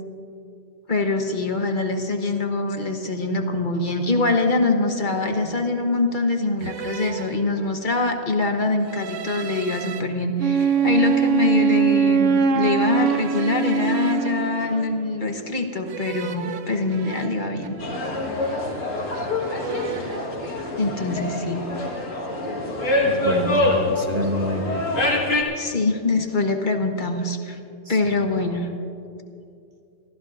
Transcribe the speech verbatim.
Pero sí, ojalá le esté yendo, le esté yendo como bien. Igual ella nos mostraba, ella está haciendo un montón de simulacros de eso y nos mostraba y la verdad en casi todos le iba súper bien. Ahí lo que medio le, le iba a regular era ya lo, lo escrito, pero pues en general le iba bien. Entonces sí. Sí, después le preguntamos. Pero bueno.